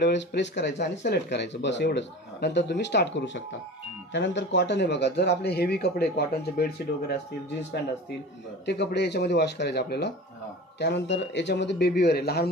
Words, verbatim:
त्यावेळेस प्रेस करायचं आणि सिलेक्ट करायचं, बस एवढंच. नंतर तुम्ही स्टार्ट करू शकता. त्यानंतर कॉटन आहे बघा, जर आपले हेवी कपडे कॉटनचे बेडशीट वगैरे असतील, जीन्स पॅन्ट असतील, ते कपडे याच्यामध्ये वॉश करायचे आपल्याला. त्यानंतर याच्यामध्ये बेबीवेअर आहे, लहान